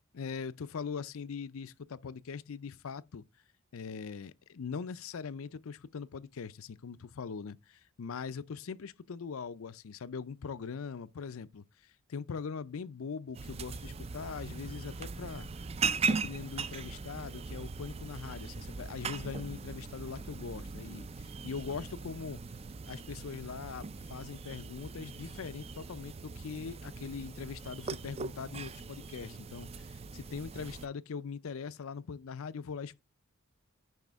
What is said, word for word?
É, tu falou assim de, de escutar podcast e de fato, é, não necessariamente eu estou escutando podcast, assim como tu falou, né? Mas eu estou sempre escutando algo assim, sabe? Algum programa, por exemplo, tem um programa bem bobo que eu gosto de escutar, às vezes até para dependendo do entrevistado, que é o Pânico na Rádio, assim, vai, às vezes vai um entrevistado lá que eu gosto, né? E, e eu gosto como as pessoas lá fazem perguntas diferentes totalmente do que aquele entrevistado foi perguntado em outros podcasts. Então, se tem um entrevistado que eu me interessa lá no Pânico na Rádio, eu vou lá